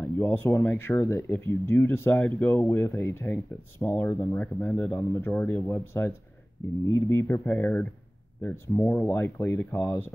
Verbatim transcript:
You also want to make sure that if you do decide to go with a tank that's smaller than recommended on the majority of websites, you need to be prepared that it's more likely to cause